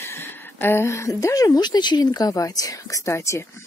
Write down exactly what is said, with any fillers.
Даже можно черенковать, кстати.